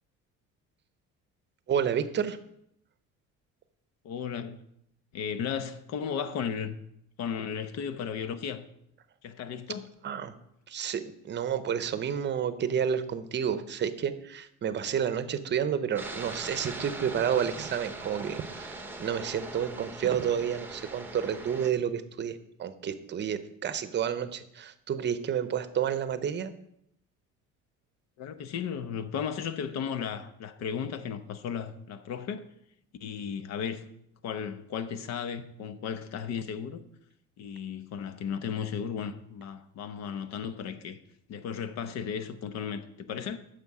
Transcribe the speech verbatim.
Hola, Víctor. Hola, eh, Blas, ¿cómo vas con el, con el estudio para biología? ¿Ya estás listo? Ah, sí, no, por eso mismo quería hablar contigo. ¿Sabes qué? Me pasé la noche estudiando, pero no sé si estoy preparado al examen. Como que no me siento muy confiado todavía. No sé cuánto retuve de lo que estudié, aunque estudié casi toda la noche. ¿Tú crees que me puedas tomar la materia? Claro que sí, lo, lo que podemos hacer, yo te tomo la- las preguntas que nos pasó la, la profe y a ver cuál, cuál te sabe, con cuál estás bien seguro y con las que no estés muy seguro, bueno, va- vamos anotando para que después repases de eso puntualmente. ¿Te parece?